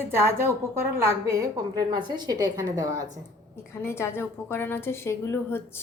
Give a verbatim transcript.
যা যা উপকরণ লাগবে পমফ্রেট মাছে সেটা এখানে দেওয়া আছে। এখানে যা যা উপকরণ আছে সেগুলো হচ্ছে